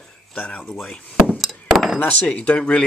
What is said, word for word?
that out of the way. And that's it. You don't really